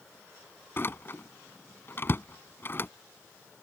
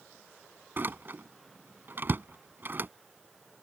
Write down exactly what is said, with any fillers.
(no speech)